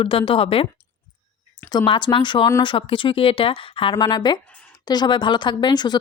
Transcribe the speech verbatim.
দুর্দান্ত হবে। তো মাছ মাংস অন্য সব কিছুই এটা হার মানাবে। তো সবাই ভালো থাকবেন, সুস্থ